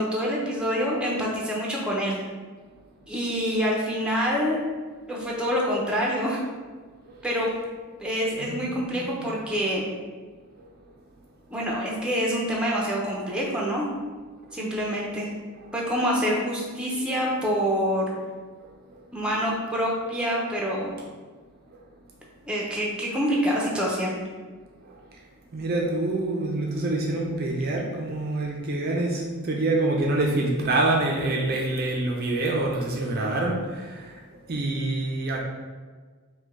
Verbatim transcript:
todo el episodio empaticé mucho con él. Y al final fue todo lo contrario. Pero es, es muy complejo porque, bueno, es que es un tema demasiado complejo, ¿no? Simplemente fue como hacer justicia por mano propia, pero eh, qué, qué complicada situación. Mira tú, tú se lo hicieron pelear, como el que gane en teoría como que no le filtraban el, el, el, el, los videos, no sé si lo grabaron, y